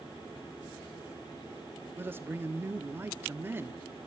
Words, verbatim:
Let us bring a new light to men.